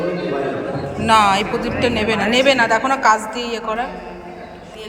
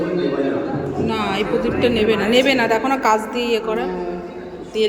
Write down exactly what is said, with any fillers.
না এই প্রদীপটা নেবে না নেবে না দেখো না কাজ দিয়ে ইয়ে করা দিয়ে